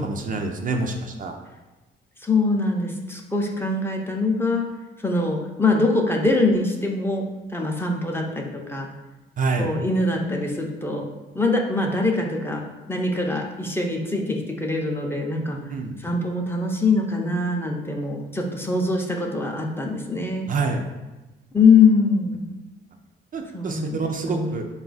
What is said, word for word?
かもしれないですね、もしかしたら。そうなんです。少し考えたのが、その、まあ、どこか出るにしても、あまあ、散歩だったりとか、はい。こう犬だったりすると、まだ、まあ、誰かとか何かが一緒についてきてくれるので、なんかうん。散歩も楽しいのかななんてもちょっと想像したことはあったんですね。はい。うーん。ちょっとそうなんそれはです。すごく